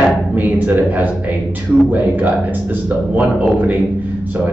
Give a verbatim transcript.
That means that it has a two-way gut. It's, this is the one opening, so